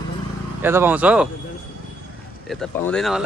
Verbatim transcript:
यता पाउँछ हो? यता पाउँदैन होला।